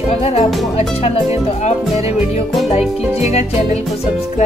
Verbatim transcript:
अगर आपको अच्छा लगे तो आप मेरे वीडियो को लाइक कीजिएगा, चैनल को सब्सक्राइब